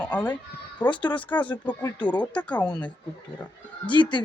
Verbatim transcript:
Але просто розказую про культуру. От така у них культура. Діти